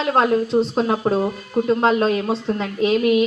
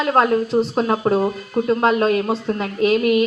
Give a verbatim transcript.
వాళ్ళు చూసుకున్నప్పుడు కుటుంబాల్లో ఏమొస్తుందంటే ఏమి